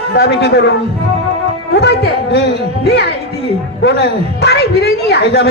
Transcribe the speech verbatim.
আমি কি করুম উবাইতে নিয়ে আই দি কোনে পারি ভিড়ে নিয়ে আই